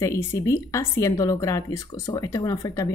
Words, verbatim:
de E C B haciéndolo gratis. So, esta es una oferta bien